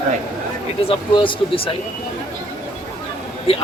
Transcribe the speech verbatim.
Right. It is up to us to decide.